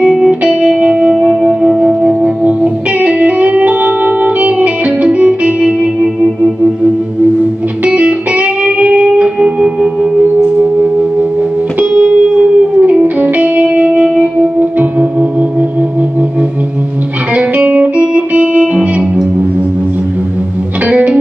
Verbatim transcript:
(no speech)